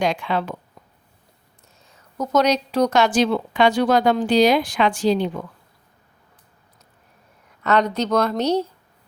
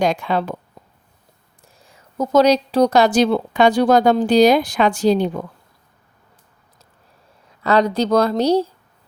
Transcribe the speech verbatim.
দেখাবো। উপরে একটু কাজু কাজু বাদাম দিয়ে সাজিয়ে নিব। আর দিব আমি